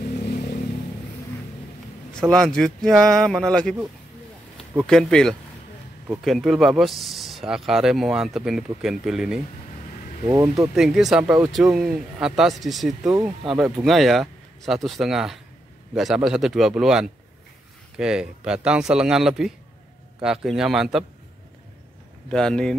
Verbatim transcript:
Selanjutnya mana lagi Bu? Bougainville. Bougainville Pak Bos, akarnya mantep ini bougainville ini. Untuk tinggi sampai ujung atas di situ sampai bunga ya satu setengah, nggak sampai satu dua puluhan. Oke, batang selengan lebih, kakinya mantep. Dan ini